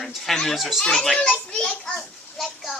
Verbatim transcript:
antennas are sort of like